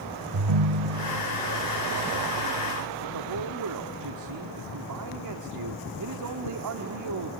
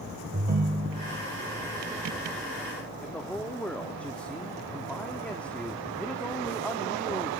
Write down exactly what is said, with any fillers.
The whole world should seem to combine against you. It is only unreal